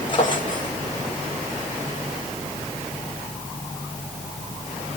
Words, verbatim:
(no speech)